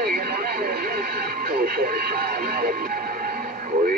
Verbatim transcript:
two forty-five,